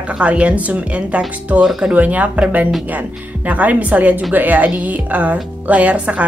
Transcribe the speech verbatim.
ke kalian zoom in tekstur keduanya perbandingan. Nah kalian bisa lihat juga ya di uh, layar sekarang